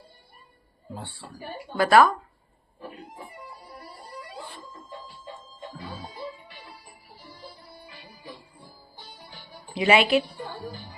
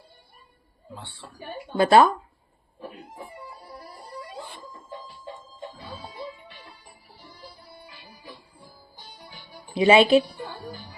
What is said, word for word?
मस्त। बताओ you like it?